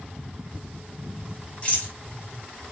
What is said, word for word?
(no speech)